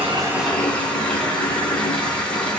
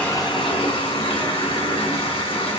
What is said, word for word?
(no speech)